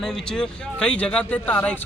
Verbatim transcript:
ਵਿੱਚ ਕਈ ਜਗ੍ਹਾ ਤੇ ਧਾਰਾ